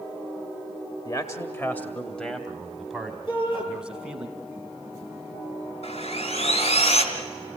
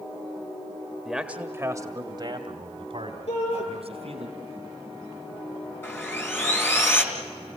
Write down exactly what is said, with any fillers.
The accident cast a little damper over the party. There was a feeling